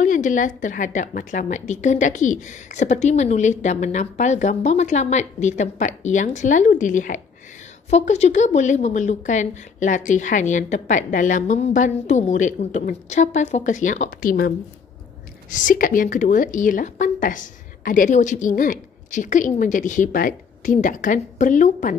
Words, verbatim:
yang jelas terhadap matlamat dikehendaki, seperti menulis dan menampal gambar matlamat di tempat yang selalu dilihat. Fokus juga boleh memerlukan latihan yang tepat dalam membantu murid untuk mencapai fokus yang optimum. Sikap yang kedua ialah pantas. Adik-adik wajib ingat, jika ingin menjadi hebat, tindakan perlu pantas.